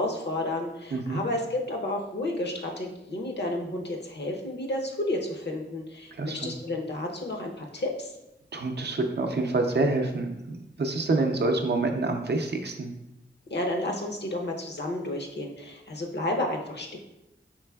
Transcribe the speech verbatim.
herausfordern. Mhm. Aber es gibt aber auch ruhige Strategien, die deinem Hund jetzt helfen, wieder zu dir zu finden. Klasse. Möchtest du denn dazu noch ein paar Tipps? Du, das wird mir auf jeden Fall sehr helfen. Was ist denn in solchen Momenten am wichtigsten? Ja, dann lass uns die doch mal zusammen durchgehen. Also bleibe einfach stehen